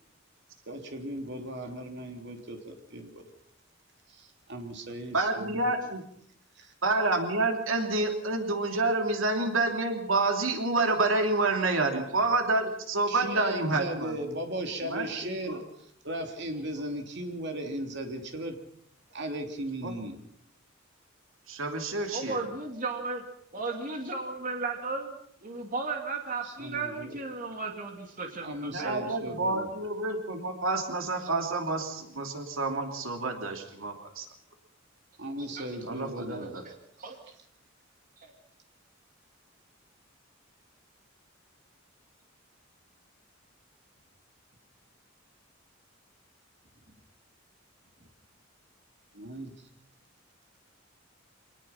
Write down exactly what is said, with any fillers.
بچه‌بین بالا، همه رو من این باید دادم. بیا بالا. اما سعید بعد میاد برام میاد اند اونجا رو میزنیم، بعد میاد بازی اون ور برای این ور نیاریم. واقعا در صحبت داریم حتما. بابا شب شعر رفت این بزنی کی اون ور این زده؟ چرا الکی میگی؟ شب شعر چیه؟ بازی جامعه بازی جامعه ملتان اروپا انقدر تفصیل نداره که اونقدر جان دوست داشته. نه بازی رو بگو. ما پس مثلا خواستم مثلا سامان صحبت داشتیم واقعا. همون سعید حالا خدا